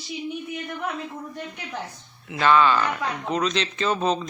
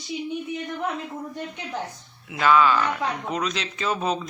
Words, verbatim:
চিনি দিয়ে দেবো আমি গুরুদেবকে, ব্যাস। না, গুরুদেবকেও ভোগ